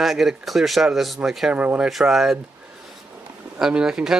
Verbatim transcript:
not get a clear shot of this with my camera when I tried. I mean, I can kind of